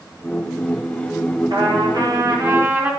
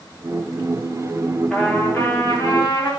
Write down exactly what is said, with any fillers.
(no speech)